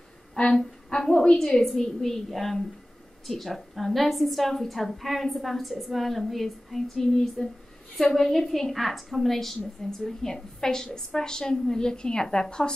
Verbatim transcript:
Um, and what we do is we, we um, teach our, our nursing staff, we tell the parents about it as well, and we as the pain team use them. So we're looking at a combination of things. We're looking at the facial expression, we're looking at their posture,